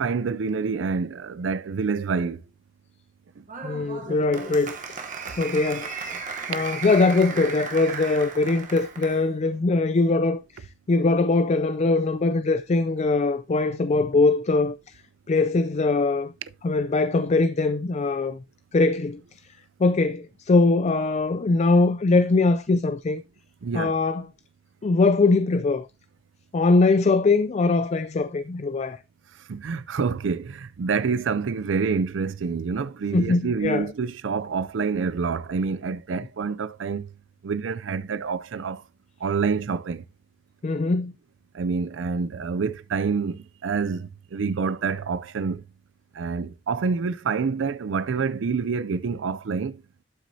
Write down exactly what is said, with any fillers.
find the greenery and uh, that village vibe. Mm, right, right. Okay, yeah. Uh, yeah, that was good. That was uh, very interesting. Uh, uh, you brought up, you brought about a number, number of interesting uh, points about both uh, places. Uh, I mean, by comparing them uh, correctly. Okay, so uh, now let me ask you something. Yeah. Uh, what would you prefer, online shopping or offline shopping, and why? Okay, that is something very interesting. You know, previously we Yeah. used to shop offline a lot. I mean, at that point of time, we didn't had that option of online shopping. Mm-hmm. I mean, and uh, with time, as we got that option, and often you will find that whatever deal we are getting offline,